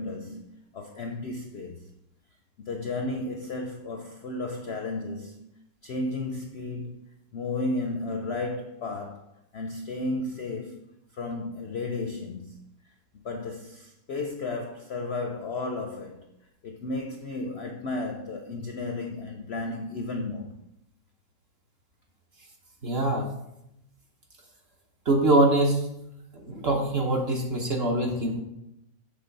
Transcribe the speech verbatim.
kilometers of empty space. The journey itself was full of challenges, changing speed, moving in a right path, and staying safe from radiations. But the spacecraft survived all of it. It makes me admire the engineering and planning even more. Yeah, to be honest, talking about this mission always give